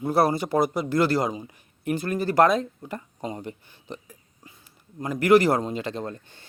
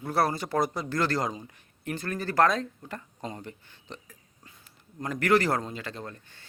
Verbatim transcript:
Glucagon হচ্ছে পরস্পর বিরোধী হরমোন, ইনসুলিন যদি বাড়ায় ওটা কমাবে। তো মানে বিরোধী হরমোন যেটাকে বলে।